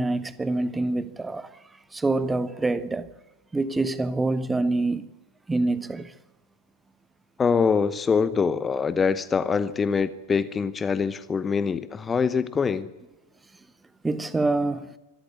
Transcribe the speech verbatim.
experimenting with uh, sourdough bread, which is a whole journey in itself. Oh, sourdough, uh, that's the ultimate baking challenge for many. How is it going? It's uh,